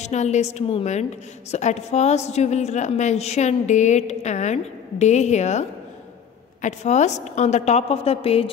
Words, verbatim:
nationalist movement. So at first you will mention date and day here. At first on the top of the page